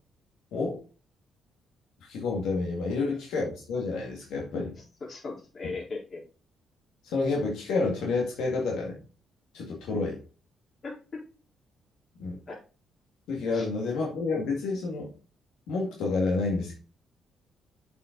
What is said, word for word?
お、吹き込むために、まあ、いろいろ機械を使うじゃないですか、やっぱり。そうそうですね。えそのやっぱ機械の取り扱い方がね、ちょっととろい、うん、時があるので、まあ、これは別にその文句とかではないんです